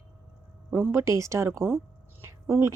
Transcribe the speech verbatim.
ரொம்ப டேஸ்ட்டாக இருக்கும். உங்களுக்கு